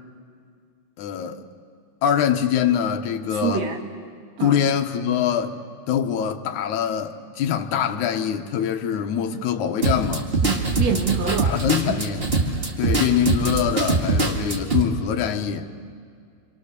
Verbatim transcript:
二战期间呢，这个苏联，嗯苏联和德国打了几场大的战役，特别是莫斯科保卫战嘛，嗯，列宁格勒，打得很惨烈。对列宁格勒的，还有这个顿河战役，